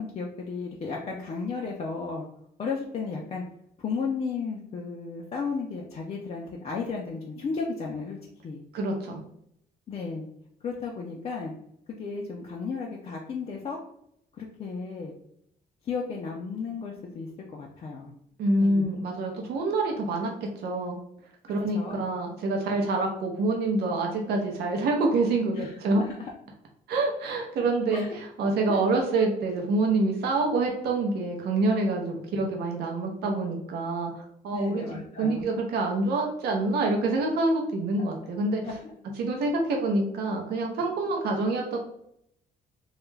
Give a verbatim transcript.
기억들이 이렇게 약간 강렬해서 어렸을 때는 약간 부모님 그 싸우는 게 자기들한테 아이들한테는 좀 충격이잖아요, 솔직히. 그렇죠. 네. 그렇다 보니까 그게 좀 강렬하게 각인돼서 그렇게 기억에 남는 걸 수도 있을 것 같아요. 음, 네. 맞아요. 또 좋은 날이 더 많았겠죠. 그러니까 그렇죠. 제가 잘 자랐고 부모님도 아직까지 잘 살고 계신 거겠죠. 그런데 어 제가 어렸을 때 이제 부모님이 싸우고 했던 게 강렬해 가지고 기억에 많이 남았다 보니까 '아 우리 네네. 집 맞아요. 분위기가 그렇게 안 좋았지 않나?' 이렇게 생각하는 것도 있는 것 같아요. 근데 아 지금 생각해 보니까 그냥 평범한 가정이었던